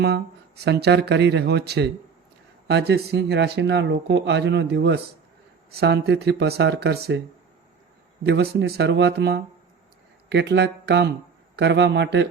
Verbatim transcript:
માં સંચાર કરી રહ્યો છે। આજે સિંહ રાશિના લોકો આજનો દિવસ શાંતિથી પસાર કરશે। દિવસની શરૂઆતમાં કેટલાક કામ કરવા માટે